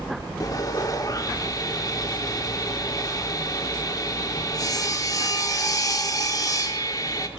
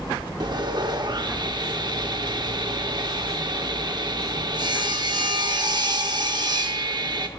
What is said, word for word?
(no speech)